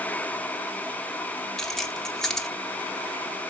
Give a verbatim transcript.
(no speech)